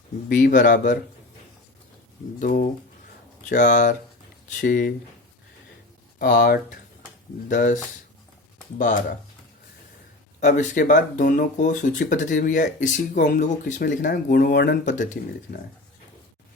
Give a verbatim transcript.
b बराबर दो चार छ आठ दस बारह। अब इसके बाद दोनों को सूची पद्धति में दिया है, इसी को हम लोग को किस में लिखना है, गुणवर्णन पद्धति में लिखना है।